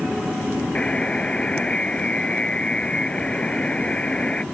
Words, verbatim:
(no speech)